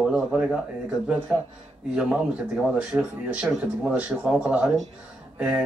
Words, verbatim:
gobolada bariga ee galbeedka iyo maamulka degmada Sheekh iyo shirka degmada Sheekh oo kala harin